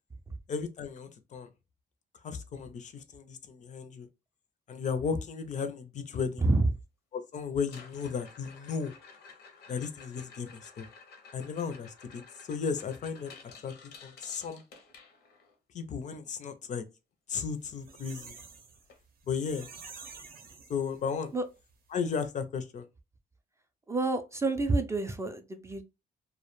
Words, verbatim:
Every time you want to turn, have to come and be shifting this thing behind you. And you are walking, maybe having a beach wedding or somewhere where you know that you know that this thing is going to get messed up. I never understood it. So yes, I find them attractive from some people when it's not like too too crazy. But yeah, so number one, But why did you ask that question? well, some people do it for the beauty.